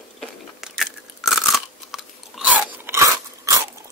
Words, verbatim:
(no speech)